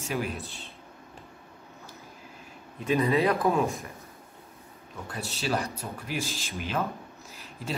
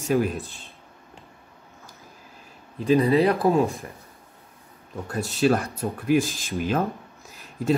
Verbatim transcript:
يساوي هادشي. اذا هنايا كومون فير؟ دونك هادشي لاحظتو كبير شي شويه. اذا